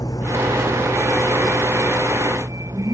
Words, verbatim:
(no speech)